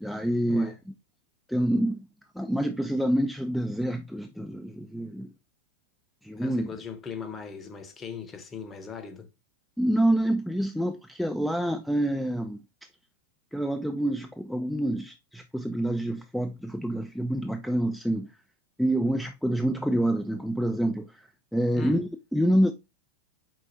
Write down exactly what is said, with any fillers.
E aí Ué. tem, mais precisamente, desertos de, de, de ah, você gosta de um clima mais, mais quente, assim, mais árido? Não, não é por isso, não, porque lá, é, cara, lá tem algumas, algumas possibilidades de foto, de fotografia muito bacanas, assim, e algumas coisas muito curiosas, né? Como, por exemplo, é, hum. Yunnan